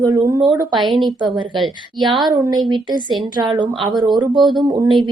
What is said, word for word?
உன்னோடு பயணிப்பவர்கள். யார் உன்னை விட்டு சென்றாலும் அவர் ஒருபோதும் உன்னை